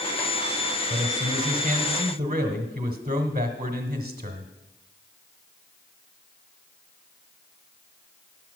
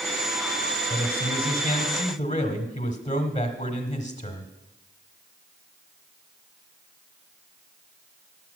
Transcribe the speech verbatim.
But as soon as his hand seized the railing, he was thrown backward in his turn.